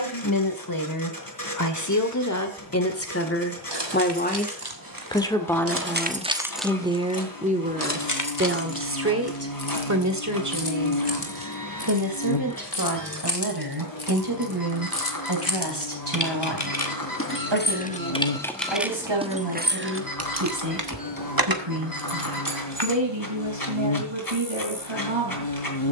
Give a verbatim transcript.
Minutes later, I sealed it up in its cover. My wife put her bonnet on, and there we were, bound straight for Mister Ajayi. When the servant brought a letter into the room addressed to my wife. Okay, I discovered my pretty keepsake, the cream. Lady who was to marry would be there with her mama.